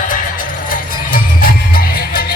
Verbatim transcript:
(no speech)